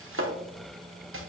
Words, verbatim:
(no speech)